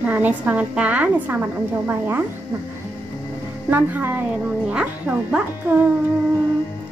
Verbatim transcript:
Nah, ini semangat kan, ini selamat mencoba ya. Nah, non hal ya, loba ke